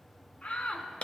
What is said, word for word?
(no speech)